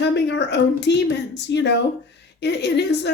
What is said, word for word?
becoming our own demons, you know. It, it is